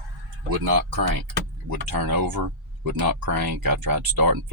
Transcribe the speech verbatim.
would not crank. It would turn over, would not crank. I tried starting